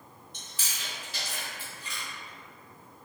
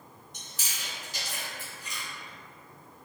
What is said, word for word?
(no speech)